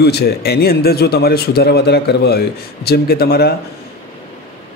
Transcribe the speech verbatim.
છે એની અંદર જો તમારે સુધારા વધારા કરવા હોય, જેમ કે તમારા